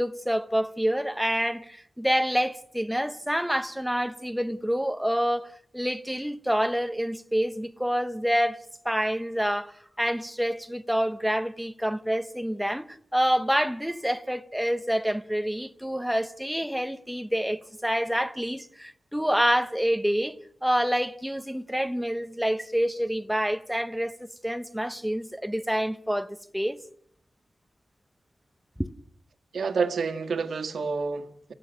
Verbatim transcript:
looks uh, puffier and their legs thinner. Some astronauts even grow a little taller in space because their spines uh, and stretch without gravity compressing them. Uh, but this effect is uh, temporary. To uh, stay healthy, they exercise at least two hours a day, uh, like using treadmills, like stationary bikes, and resistance machines designed for the space. Yeah, that's incredible. So